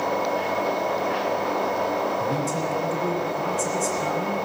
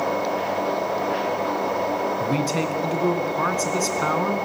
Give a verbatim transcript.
We take integral parts of this power